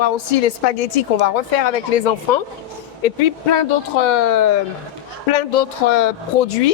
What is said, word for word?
On a aussi les spaghettis qu'on va refaire avec les enfants et puis plein d'autres euh, plein d'autres euh, produits.